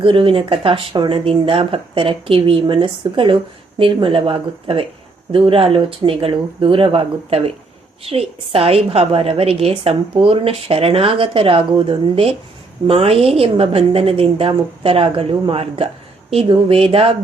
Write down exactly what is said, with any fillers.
ಗುರುವಿನ ಕಥಾಶ್ರವಣದಿಂದ ಭಕ್ತರ ಕಿವಿ ಮನಸ್ಸುಗಳು ನಿರ್ಮಲವಾಗುತ್ತವೆ, ದೂರಾಲೋಚನೆಗಳು ದೂರವಾಗುತ್ತವೆ. ಶ್ರೀ ಸಾಯಿಬಾಬಾರವರಿಗೆ ಸಂಪೂರ್ಣ ಶರಣಾಗತರಾಗುವುದೊಂದೇ ಮಾಯೆ ಎಂಬ ಬಂಧನದಿಂದ ಮುಕ್ತರಾಗಲು ಮಾರ್ಗ. ಇದು ವೇದಾಭ್ಯಾಸ